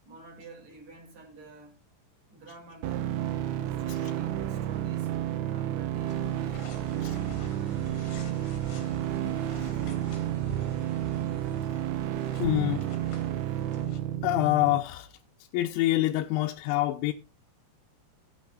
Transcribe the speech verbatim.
monodial events and uh, drama and uh, stories and Mm, uh, it's really that must have been